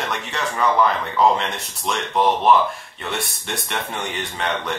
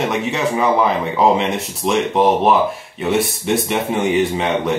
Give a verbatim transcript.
Like, you guys were not lying, like, oh man, this shit's lit, blah, blah, blah. Yo, this, this definitely is mad lit.